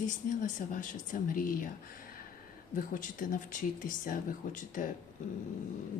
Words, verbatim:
здійснилася ваша ця мрія, ви хочете навчитися, ви хочете